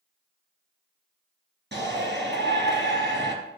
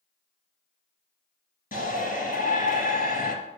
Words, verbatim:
(no speech)